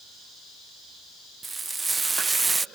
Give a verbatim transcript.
(no speech)